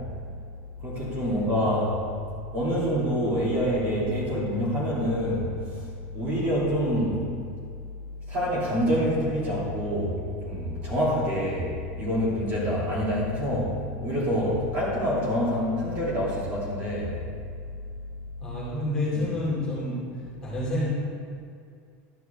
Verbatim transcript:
그렇게 좀 뭔가 어느 정도 에이아이에게 데이터를 입력하면은 오히려 좀 사람의 감정에 휘둘리지 않고 좀 정확하게 이거는 문제다 아니다 해서 오히려 더 깔끔하고 정확한 판결이 나올 수 있을 것 같은데. 아 근데 저는 좀 다른 생